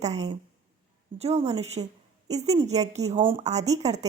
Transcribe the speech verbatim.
है। जो मनुष्य इस दिन यज्ञ, होम आदि करते